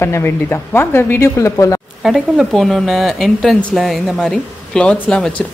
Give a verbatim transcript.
பண்ண வேண்டியதான். வாங்க வீடியோக்குள்ளே போகலாம். கடைக்குள்ளே போகணுன்னு என்ட்ரன்ஸில் இந்த மாதிரி கிளாத்ஸ்லாம் வச்சுருப்பாங்க.